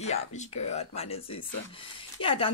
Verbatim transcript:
Ja, habe ich gehört, meine Süße. Ja, dann